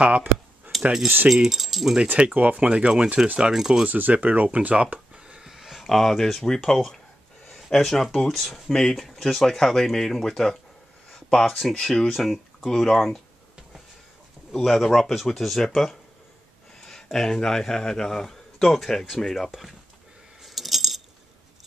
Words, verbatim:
top that you see when they take off, when they go into this diving pool, is the zipper. It opens up. Uh, there's Repo astronaut boots made just like how they made them, with the boxing shoes and glued on leather uppers with the zipper. And I had uh, dog tags made up.